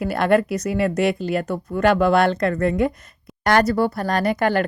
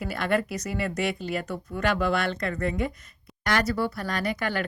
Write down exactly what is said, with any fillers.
लेकिन अगर किसी ने देख लिया तो पूरा बवाल कर देंगे कि आज वो फलाने का लड़का